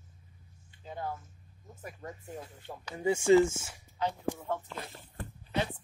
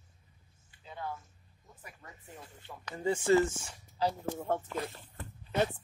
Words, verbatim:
It um looks like red sails or something. And this is. I need a little help to get it. That's